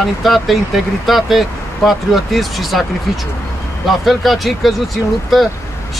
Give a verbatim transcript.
Humanitate, integritate, patriotism și sacrificiu. La fel ca cei căzuți în luptă